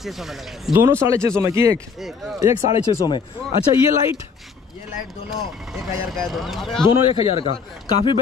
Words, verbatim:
छह सौ में लगा। दोनों साढ़े छह सौ में की एक एक, एक साढ़े छह सौ में। अच्छा ये लाइट ये लाइट दोनों एक हजार का है। दोनों दोनों एक हजार का काफी